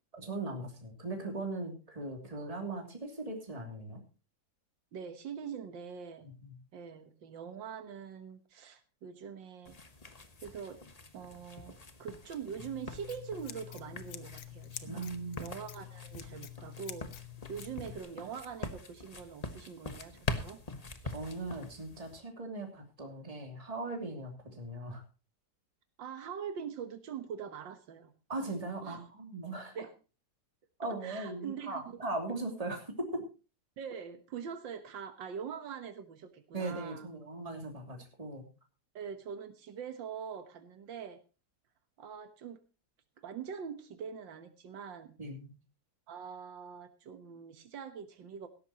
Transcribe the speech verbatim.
저는 안 봤어요. 근데 그거는 그 드라마 티비 시리즈 아니에요? 네, 시리즈인데, 음. 예, 그래서 영화는 요즘에, 그래서, 어, 그 좀 요즘에 시리즈물로 더 많이 본 것 같아요, 제가. 음. 영화관은 잘 못 가고, 요즘에 그럼 영화관에서 보신 거는 없으신 거예요, 저처럼? 저는 진짜 최근에 봤던 게 하얼빈이었거든요. 아, 하얼빈 저도 좀 보다 말았어요. 아, 진짜요? 아, 뭐. 네. 아, 왜? 근데 다, 그거, 다 안 보셨어요? 네, 보셨어요? 다, 아, 영화관에서 네네, 보셨겠구나. 저는 영화관에서 봐가지고. 네, 저는 집에서 봤는데, 아, 좀, 완전 기대는 안 했지만, 네. 아, 좀 시작이 재미가